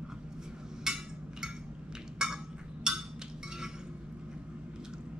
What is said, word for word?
(no speech)